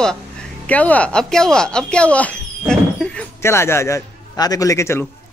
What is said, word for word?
क्या हुआ अब क्या हुआ अब क्या हुआ चल आ जा आ जा आ तेरे को लेके चलूं।